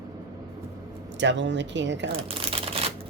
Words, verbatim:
Devil and the King of Cups.